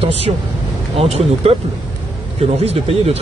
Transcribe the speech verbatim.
tensions entre nos peuples que l'on risque de payer de